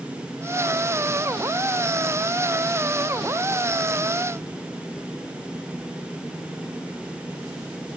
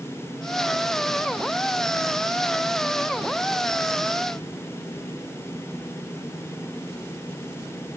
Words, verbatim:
(no speech)